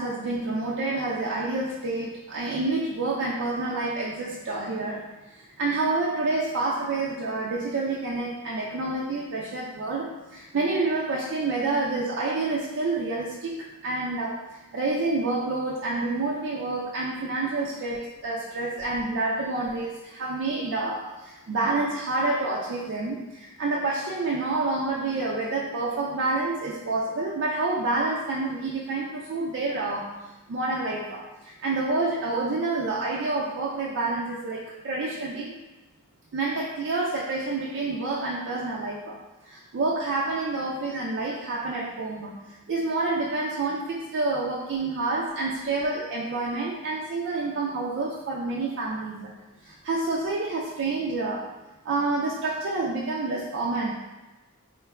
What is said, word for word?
has been promoted as the ideal state uh, in which work and personal life exist uh, here. And however, today's fast-paced, uh, digitally connected and economically pressured world, many people question whether this ideal is still realistic, and uh, rising workloads and remotely work and financial stress, uh, stress and data boundaries have made uh, balance harder to achieve them. And the question may no longer be uh, whether perfect balance is possible, but how balance can be redefined to suit their uh, modern life. And the orig- original uh, idea of work-life balance is like traditionally meant a clear separation between work and personal life. Work happened in the office and life happened at home. This model depends on fixed uh, working hours and stable employment and single income households for many families. As society has changed, uh, uh, the structure has become less common,